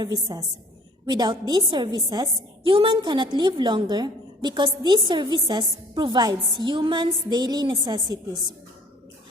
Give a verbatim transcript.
services. Without these services, human cannot live longer because these services provides humans daily necessities.